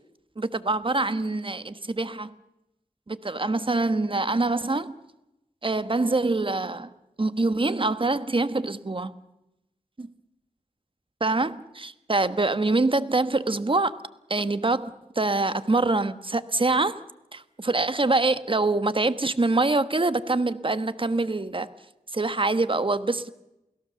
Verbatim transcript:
بتبقى عبارة عن السباحة. بتبقى مثلا أنا مثلا آه، بنزل آه، يومين أو ثلاث أيام في الأسبوع. فاهمة؟ فبيبقى من يومين تلات أيام في الأسبوع، يعني بقعد آه، أتمرن سا- ساعة. وفي الآخر بقى إيه، لو ما تعبتش من المية وكده بكمل بقى إن أنا أكمل آه، سباحة عادي بقى وأتبسط